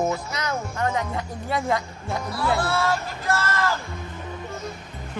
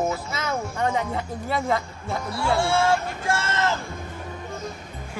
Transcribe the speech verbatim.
Ow! Ah, lihat ini ya, lihat, lihat ini ya.